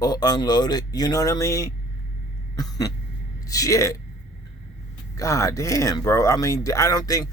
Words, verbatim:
or unloaded. You know what I mean? Shit. God damn, bro. I mean, I don't think